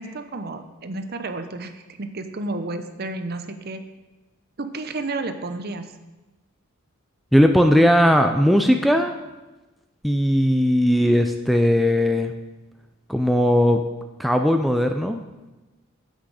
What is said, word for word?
Esto como en esta revoltura que tiene, que es como western y no sé qué, ¿tú qué género le pondrías? Yo le pondría música y este como cowboy moderno.